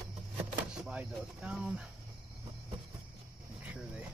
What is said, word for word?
Slide those down. Make sure they